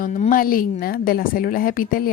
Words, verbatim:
maligna de las células epiteliales